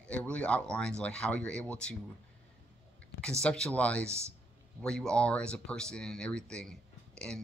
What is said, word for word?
It really outlines like how you're able to conceptualize where you are as a person and everything. And